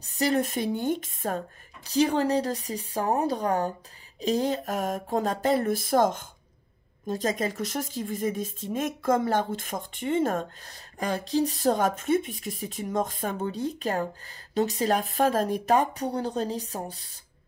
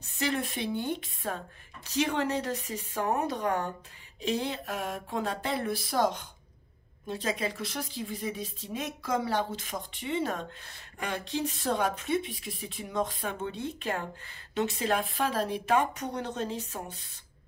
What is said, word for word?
c'est le phénix qui renaît de ses cendres et euh, qu'on appelle le sort. Donc il y a quelque chose qui vous est destiné comme la roue de fortune, euh, qui ne sera plus puisque c'est une mort symbolique. Donc c'est la fin d'un état pour une renaissance.